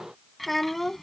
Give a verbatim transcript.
Honey